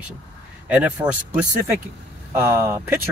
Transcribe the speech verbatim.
And if for a specific uh, picture